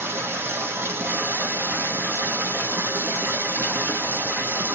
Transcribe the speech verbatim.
(no speech)